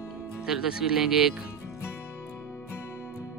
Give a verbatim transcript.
तस्वीर लेंगे एक।